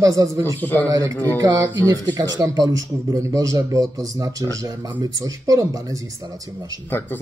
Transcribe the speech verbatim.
Trzeba zadzwonić po pana elektryka i nie wtykać tam paluszków, broń Boże, bo to znaczy, tak. że mamy coś porąbane z instalacją naszą. Tak, to